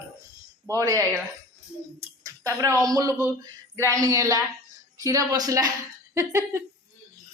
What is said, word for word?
बलिया गला तापर अमूल को ग्राइंडिंग है क्षीर पशला